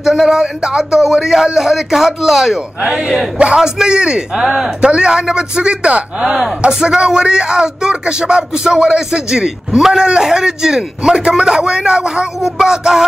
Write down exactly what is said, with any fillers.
جنرال انت عدو وريها اللي حريك هادلايو وحاسنا يري تليها نبت سجدة السجا وري أصدور كشباب كسور يسجري من اللي حريك جرين مركب مدح وينها وحن وباقها